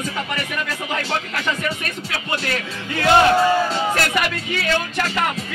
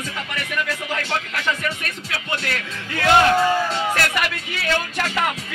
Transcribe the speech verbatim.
Você tá parecendo a versão do Hip Hop Cachaceiro sem superpoder. E ó, cê sabe que eu te acabo.